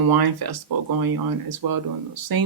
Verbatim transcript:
wine festival going on as well during those same